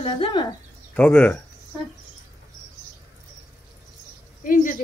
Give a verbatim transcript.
Öyle değil mi? Tabii. İncecik.